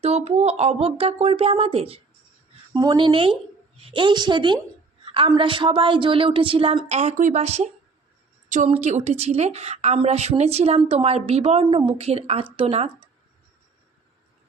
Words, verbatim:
তবুও অবজ্ঞা করবে আমাদের? মনে নেই এই সেদিন আমরা সবাই জ্বলে উঠেছিলাম একই বাসে? চমকে উঠেছিলে আমরা শুনেছিলাম তোমার বিবর্ণ মুখের আর্তনাদ।